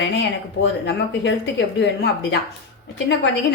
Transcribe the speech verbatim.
எனக்கு போதும். நமக்கு ஹெல்த்துக்கு எப்படி வேணுமோ அப்படிதான். சின்ன குழந்தைங்க